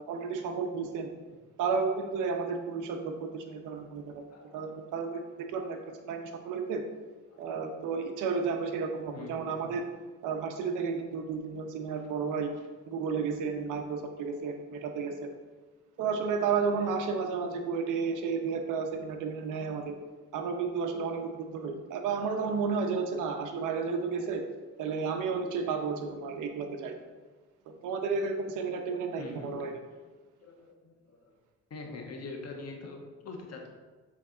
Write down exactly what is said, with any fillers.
Already সফল হয়েছেন, তারাও কিন্তু আমাদের পরিষদ বা প্রদেশ নির্বাচনে ভূমিকা রাখে। তাদের দেখলাম যে একটা ক্লায়েন্ট সফল হইতে, তো ইচ্ছা হলো যে আমরা সেরকম হবো। যেমন আমাদের ভার্সিটি থেকে কিন্তু দুই তিনজন সিনিয়র বড় ভাই গুগলে গেছেন, মাইক্রোসফটে গেছেন, মেটাতে গেছেন। তো আসলে তারা যখন আসে মাঝে মাঝে কুয়েটে এসে দু একটা সেমিনার টেমিনার নেয় আমাদের, আমরা কিন্তু আসলে অনেক উদ্বুদ্ধ হই। বা আমার তখন মনে হয় যে হচ্ছে না আসলে ভাইরা যেহেতু গেছে তাহলে আমিও নিশ্চয়ই পারবো হচ্ছে তোমার এইগুলোতে যাই। তো তোমাদের এরকম সেমিনার টেমিনার নাই কিনা বড় ভাই? হ্যাঁ হ্যাঁ, ওই যে ওটা নিয়ে তো বলতে চাচ্ছি।